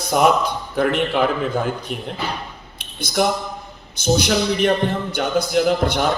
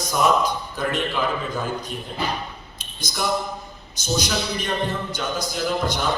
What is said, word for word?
सात करणीय कार्य निर्धारित किए हैं। इसका सोशल मीडिया पे हम ज़्यादा से ज़्यादा प्रचार